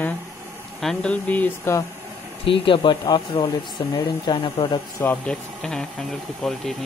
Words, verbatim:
handle भी इसका ठीक है, but after all it's made in China product, तो आप देख सकते हैं हैंडल की क्वालिटी